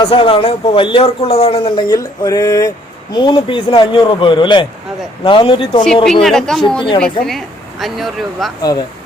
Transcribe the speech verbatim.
ാണ് ഇപ്പൊ വലിയവർക്കുള്ളതാണെന്നുണ്ടെങ്കിൽ ഒരു മൂന്ന് പീസിന് അഞ്ഞൂറ് രൂപ വരും അല്ലെ, നാനൂറ്റി തൊണ്ണൂറ് രൂപ ഷിപ്പിംഗ് അടക്കം അഞ്ഞൂറ് രൂപ. അതെ.